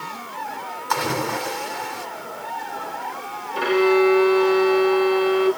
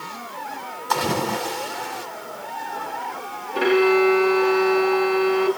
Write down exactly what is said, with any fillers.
(no speech)